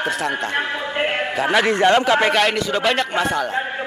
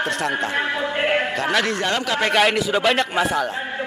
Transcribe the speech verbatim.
tersangka. Karena di dalam K P K ini sudah banyak masalah.